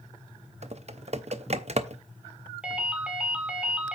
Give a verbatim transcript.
(no speech)